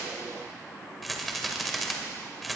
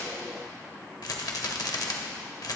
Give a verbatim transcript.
(no speech)